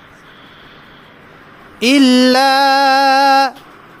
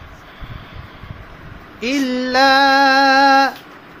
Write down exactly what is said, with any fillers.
إلا